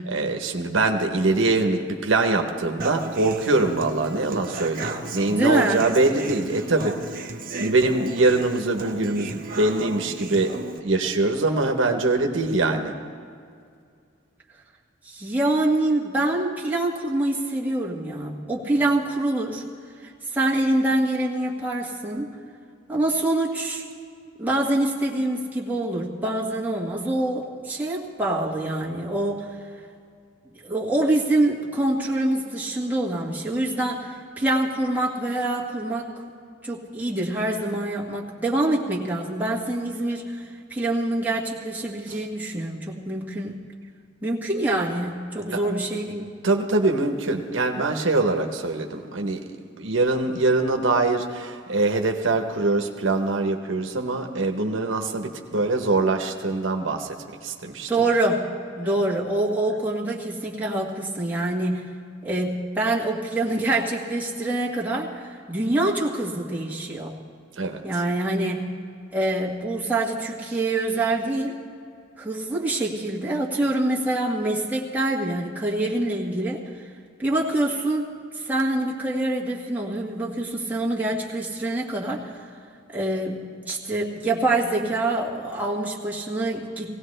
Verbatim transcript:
Ee, şimdi ben de ileriye yönelik bir plan yaptığımda korkuyorum vallahi, ne yalan söyleyeyim. Neyin ne olacağı belli değil. E tabi benim yarınımız öbür günümüz belliymiş gibi yaşıyoruz ama bence öyle değil yani. Yani ben plan kurmayı seviyorum ya. O plan kurulur. Sen elinden geleni yaparsın. Ama sonuç bazen istediğimiz gibi olur. Bazen olmaz. O şeye bağlı yani. O o bizim kontrolümüz dışında olan bir şey. O yüzden plan kurmak ve hayal kurmak çok iyidir. Her zaman yapmak, devam etmek lazım. Ben senin İzmir planının gerçekleşebileceğini düşünüyorum. Çok mümkün. Mümkün yani. Çok zor bir şey değil. Tabii tabii mümkün. Yani ben şey olarak söyledim. Hani yarın yarına dair e, hedefler kuruyoruz, planlar yapıyoruz ama e, bunların aslında bir tık böyle zorlaştığından bahsetmek istemiştim. Doğru. Doğru. O, o konuda kesinlikle haklısın. Yani e, ben o planı gerçekleştirene kadar dünya çok hızlı değişiyor. Evet. Yani hani e, bu sadece Türkiye'ye özel değil. Hızlı bir şekilde atıyorum mesela meslekler bile, hani kariyerinle ilgili bir bakıyorsun sen hani bir kariyer hedefin oluyor, bir bakıyorsun sen onu gerçekleştirene kadar e, işte yapay zeka almış başını gitti.